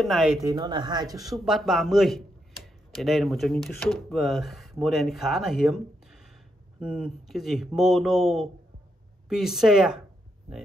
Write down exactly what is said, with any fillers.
này thì nó là hai chiếc súp bát ba mươi. Thì đây là một trong những chiếc súp uh, model khá là hiếm. Uhm, cái gì mono piece.